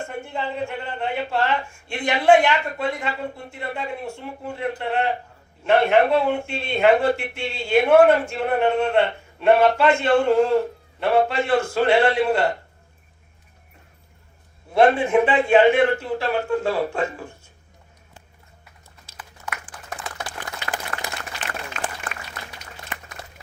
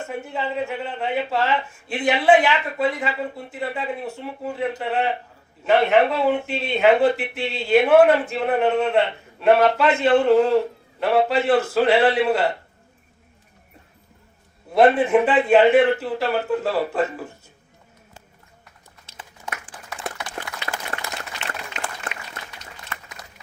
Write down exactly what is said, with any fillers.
ಸಂಜಿಗಾದ್ರೆ ಜಗಳ ಯಪ್ಪ ಇದೆಲ್ಲ ಯಾಕೆ ಕೊಲ್ಲಿಗೆ ಹಾಕೊಂಡು ಕುಂತಿರೋದಾಗ ನೀವು ಸುಮ್ಮ ಕೂಡ್ರಿ ಅಂತಾರ. ನಾವ್ ಹೆಂಗೋ ಉಣ್ತೀವಿ ಹೆಂಗೋ ತಿತ್ತೀವಿ ಏನೋ ನಮ್ ಜೀವನ ನಡೆದದ. ನಮ್ಮ ಅಪ್ಪಾಜಿ ಅವರು ನಮ್ಮ ಅಪ್ಪಾಜಿ ಅವ್ರು ಸುಳ್ಳು ಹೇಳಲ್ಲ ನಿಮಗ. ಒಂದ್ ದಿನದಾಗ ಎರಡೇ ರೊಟ್ಟಿ ಊಟ ಮಾಡ್ತಾರ ನಮ್ಮ ಅಪ್ಪಾಜಿ ಅವ್ರು.